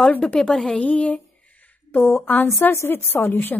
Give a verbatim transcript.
Solved paper है ही ये। तो आंसर्स विथ सॉल्यूशन